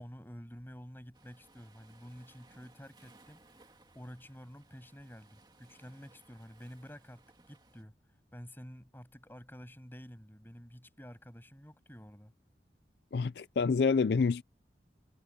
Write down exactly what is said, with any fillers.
onu öldürme yoluna gitmek istiyorum. Hani bunun için köyü terk ettim. Orochimaru'nun peşine geldim. Güçlenmek istiyorum. Hani beni bırak artık git diyor. Ben senin artık arkadaşın değilim diyor. Benim hiçbir arkadaşım yok diyor orada. Artıktan ziyade benim hiç